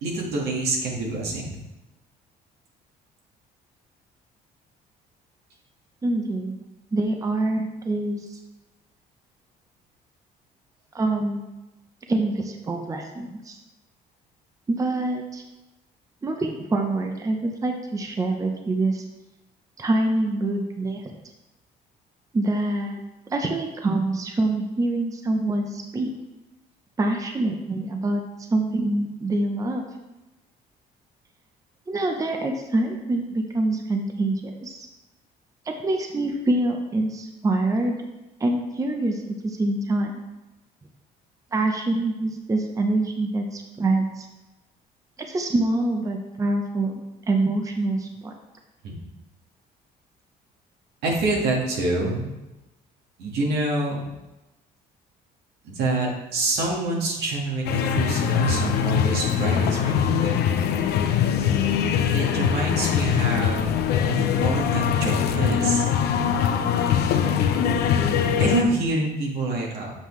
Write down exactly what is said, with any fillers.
little delays can be blessing. Indeed, they are these um, invisible blessings. But moving forward, I would like to share with you this tiny mood lift that actually comes from hearing someone speak passionately about something they love. You know, their excitement becomes contagious. It makes me feel inspired and curious at the same time. Passion is this energy that spreads. It's a small but powerful emotional spark. I feel that too. You know, that someone's genuine enthusiasm always brightens my day. It reminds me how important joy is. I love hearing people light up